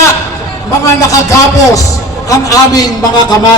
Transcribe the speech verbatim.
mga nakagapos ang aming mga kamay.